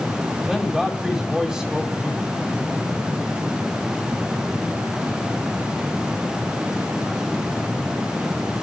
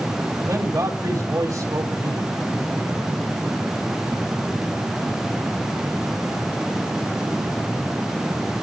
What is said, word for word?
Then Godfrey's voice spoke to him.